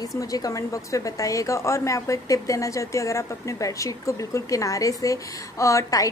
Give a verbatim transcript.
Please मुझे comment box में बताइएगा। और मैं आपको एक टिप देना चाहती हूँ, अगर आप अपने बेडशीट को बिल्कुल किनारे से टाइट